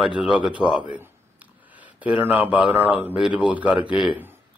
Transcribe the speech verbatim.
ਜਜ਼ਬਾ ਕਿੱਥੋਂ ਆਵੇ। ਫਿਰ ਇਹਨਾਂ ਬਾਦਲਾਂ ਨਾਲ ਮੇਲ ਬੋਤ ਕਰਕੇ